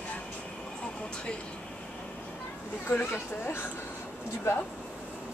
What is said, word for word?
rencontrer les colocataires du bas.